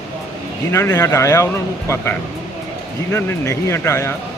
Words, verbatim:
ਜਿਨ੍ਹਾਂ ਨੇ ਹਟਾਇਆ ਉਹਨਾਂ ਨੂੰ ਪਤਾ ਹੈ, ਜਿਨ੍ਹਾਂ ਨੇ ਨਹੀਂ ਹਟਾਇਆ